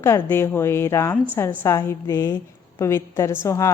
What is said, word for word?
ਕਰਦੇ ਹੋਏ ਰਾਮਸਰ ਸਾਹਿਬ ਦੇ ਪਵਿੱਤਰ ਸੁਹਾਗ